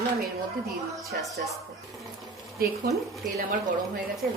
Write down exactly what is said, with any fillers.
আমি এর মধ্যে দিয়ে দিচ্ছি আস্তে আস্তে। দেখুন তেল আমার গরম হয়ে গেছে।